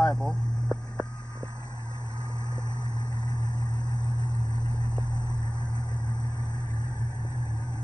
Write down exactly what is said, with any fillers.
Bible.